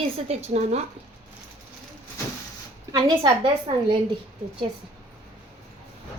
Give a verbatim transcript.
తీసి తెచ్చినాను, అన్నీ సర్దేస్తాను లేండి తెచ్చేసి.